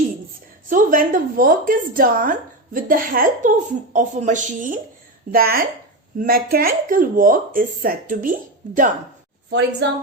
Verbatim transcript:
machines. So when the work is done with the help of, of a machine, then mechanical work is said to be done. For example,